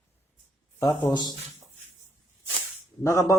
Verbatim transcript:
Tapos, nakabang